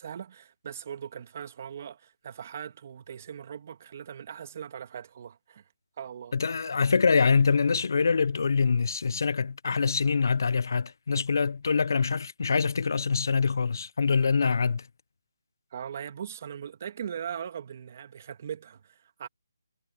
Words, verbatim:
سهله، بس برضه كان فيها سبحان الله نفحات وتيسير من ربك خلتها من احلى السنين اللي على في حياتي والله. على الله. انت على فكره يعني انت من الناس القليله اللي بتقول لي ان الس- السنه كانت احلى السنين اللي عدى عليها في حياتها. الناس كلها تقول لك انا مش عارف، مش عايز افتكر اصلا السنه دي خالص، الحمد لله انها عدت. على الله. يا بص انا متاكد ان لها علاقه بإن- بختمتها.